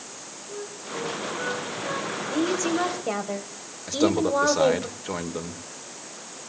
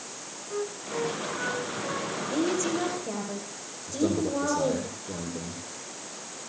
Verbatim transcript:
These you must gather, I even stumbled up the while they side, joined them.